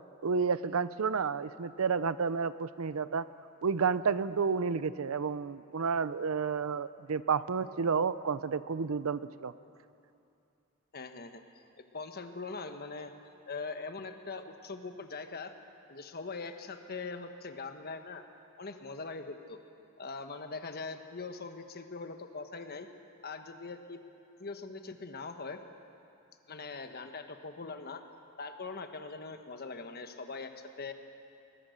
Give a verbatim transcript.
ওই একটা গান ছিল না, इसमें तेरा घाटा मेरा कुछ नहीं जाता, ওই গানটা কিন্তু উনি লিখেছেন এবং ওনার যে পারফরমেন্স ছিল কনসার্টে খুবই দুর্দান্ত ছিল। হ্যাঁ হ্যাঁ হ্যাঁ, কনসার্ট গুলো না মানে আহ, এমন একটা উৎসব মুখর জায়গা যে সবাই একসাথে হচ্ছে গান গায় না, অনেক মজা লাগে কিন্তু। আহ, মানে দেখা যায় প্রিয় সঙ্গীত শিল্পী হলে তো কথাই নাই। আর যদি আর কি প্রিয় সঙ্গীত শিল্পী নাও হয়, মানে গানটা এত পপুলার না, তারপরেও না কেন জানি অনেক মজা লাগে, মানে সবাই একসাথে